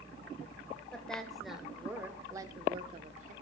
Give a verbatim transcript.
But that's not work like the work of a pet